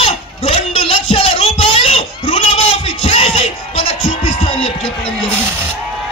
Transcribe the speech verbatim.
రెండు లక్షల రూపాయలు రుణమాఫీ చేసి మనకు చూపిస్తా అని చెప్పి చెప్పడం జరిగింది.